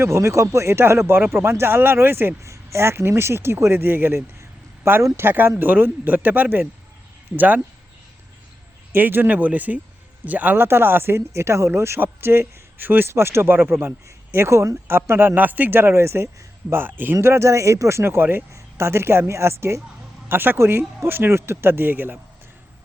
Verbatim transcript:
ভূমিকম্প এটা হলো বড় প্রমাণ যে আল্লাহ রয়েছেন, এক নিমেষে কি করে দিয়ে গেলেন। পারুন, ঠেকান, ধরুন, ধরতে পারবেন, যান। এই জন্যে বলেছি যে আল্লাহ তাআলা আছেন, এটা হলো সবচেয়ে সুস্পষ্ট বড় প্রমাণ। এখন আপনারা নাস্তিক যারা রয়েছে বা হিন্দুরা যারা এই প্রশ্ন করে তাদেরকে আমি আজকে আশা করি প্রশ্নের উত্তরটা দিয়ে গেলাম।